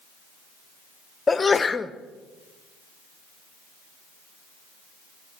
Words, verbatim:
(no speech)